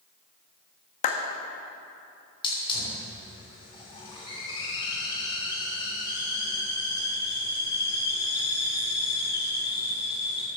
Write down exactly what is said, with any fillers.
(no speech)